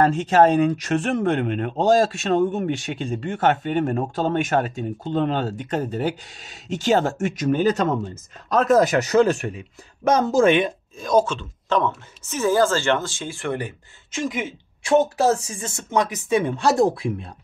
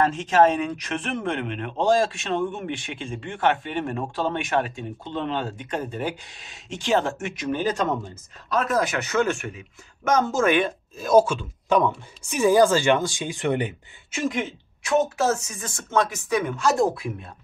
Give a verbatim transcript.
Yani hikayenin çözüm bölümünü olay akışına uygun bir şekilde büyük harflerin ve noktalama işaretlerinin kullanımına da dikkat ederek iki ya da üç cümleyle tamamlayınız. Arkadaşlar şöyle söyleyeyim. Ben burayı e, okudum. Tamam. Size yazacağınız şeyi söyleyeyim. Çünkü çok da sizi sıkmak istemiyorum. Hadi okuyayım ya.